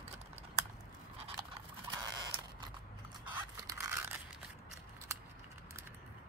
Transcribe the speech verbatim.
(no speech)